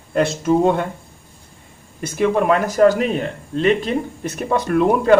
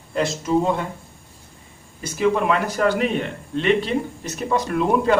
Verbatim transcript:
H two O है, इसके ऊपर माइनस चार्ज नहीं है, लेकिन इसके पास लोन पे